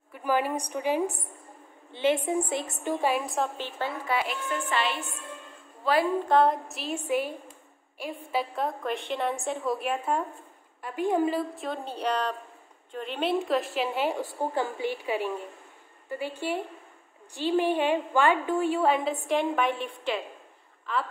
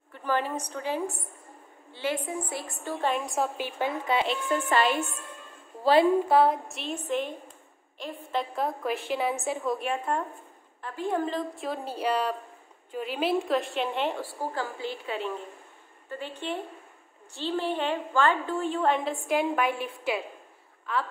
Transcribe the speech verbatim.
Good morning students. Lesson six two kinds of people का exercise one का जी से F तक का क्वेश्चन आंसर हो गया था। अभी हम लोग जो जो रिमेन क्वेश्चन है उसको कंप्लीट करेंगे। तो देखिए जी में है what do you understand by lifter. आप